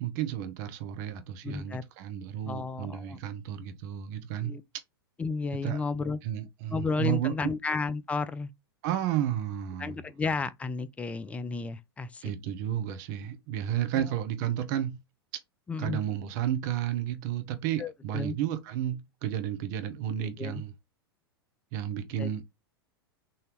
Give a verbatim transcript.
Mungkin sebentar sore atau siang Sebentar. gitu kan, baru menemui Oh. kantor gitu, gitu kan. Iya. Iya Kita iya, ngobrol heeh, ngobrolin ngobrol tentang kantor. Tentang Ah. kerjaan nih kayaknya nih ya, asik. Itu juga sih. Biasanya kan Iya. kalau di kantor kan kadang Mhm. membosankan gitu, tapi Betul banyak betul. juga kan kejadian-kejadian unik yang Kejadian. yang bikin